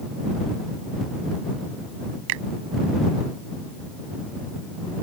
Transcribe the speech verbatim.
(no speech)